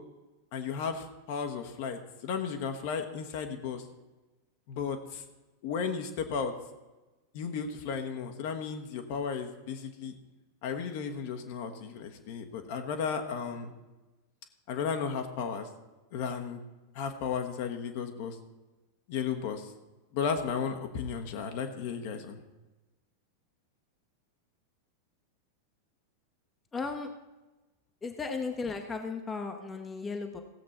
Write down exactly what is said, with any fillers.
and you have powers of flight. So that means you can fly inside the bus. But when you step out, you'll be able to fly anymore. So that means your power is basically, I really don't even just know how to even explain it, but I'd rather um I'd rather not have powers than have powers inside the Lagos bus, yellow bus. But that's my own opinion, sure. I'd like to hear you guys on. Um, is there anything like having power on a yellow box?